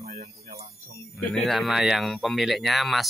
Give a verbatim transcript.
Yang punya langsung. Ini karena yang pemiliknya Mas